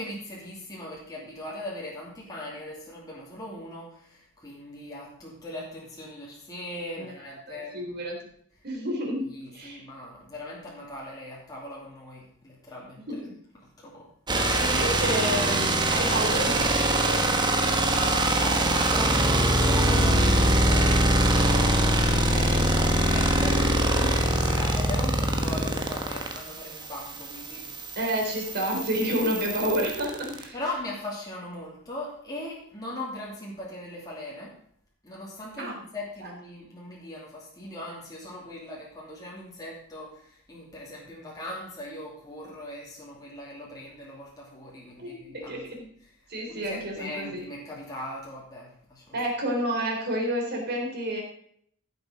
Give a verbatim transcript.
iniziatissima perché è abituata ad avere tanti cani, adesso ne abbiamo solo uno, quindi ha tutte le attenzioni per sé, veramente. Figurati. Sì, sì, ma veramente a Natale lei è a tavola con noi, letteralmente. Non troppo. Eh, ci sta, sì, che uno abbia paura. Però mi affascinano molto e non ho gran simpatia delle falene, nonostante gli insetti non mi, non mi diano fastidio, anzi io sono quella che quando c'è un insetto, in- per esempio in vacanza, io corro e sono quella che lo prende e lo porta fuori, quindi anzi, Sì, con i sì, anche io sono serpenti mi così. è capitato, vabbè, lasciamo stare. Ecco, no, ecco, io i serpenti